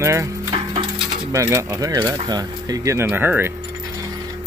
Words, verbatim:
There. He about got my finger that time. He's getting in a hurry.